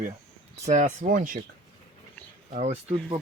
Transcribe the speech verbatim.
Це свончик. А ось тут